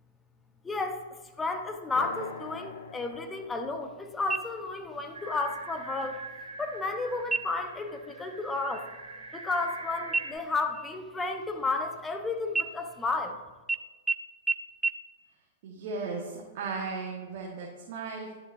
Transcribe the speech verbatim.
Yes, strength is not just doing everything alone, it's also knowing when to ask for help. But many women find it difficult to ask because when they have been trying to manage everything with a smile. Yes, and when that smile